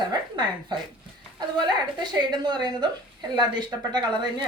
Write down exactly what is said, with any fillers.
Seven nine five. അതുപോലെ അടുത്ത shade എന്ന് പറയുന്നതും എല്ലാവരും ഇഷ്ടപ്പെട്ട കളർ തന്നെയാണ്.